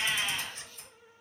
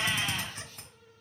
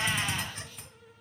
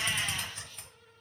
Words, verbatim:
(no speech)